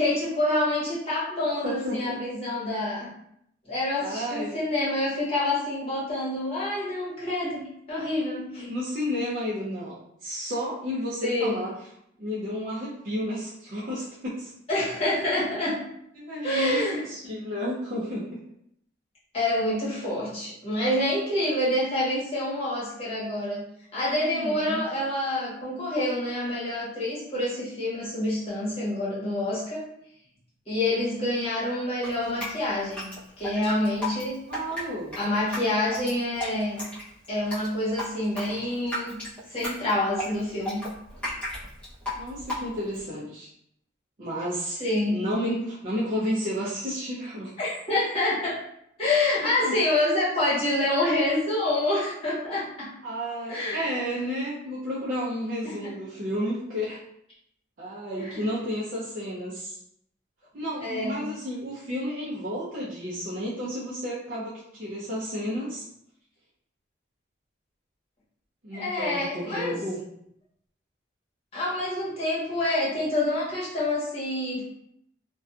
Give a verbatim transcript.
E, tipo, realmente tá bom, assim, a visão da. Era eu assistindo Ai, cinema, eu ficava assim, botando. Ai, não, credo, é horrível. no cinema ainda, não. Só em você Sim. falar me deu um arrepio nas costas. Imagina assistindo. É muito forte. Mas é incrível, ele até venceu um Oscar agora. A Demi Moore, Uhum. ela, ela concorreu, né, a melhor atriz por esse filme, A Substância, agora do Oscar. E eles ganharam melhor maquiagem. Porque realmente Uau! a maquiagem é, é uma coisa assim, bem central assim, do filme. Nossa, que interessante. Mas Sim. não me, não me convenceu a assistir, não. Assim, você pode ler um resumo. Ai, é, né? Vou procurar um resumo do filme, porque. Ai, que não tem essas cenas. Não, mas É, assim, o filme é em volta disso, né? Então, se você acaba que tira essas cenas, não perde, é, porque o. mas o- ao mesmo tempo é, tem toda uma questão assim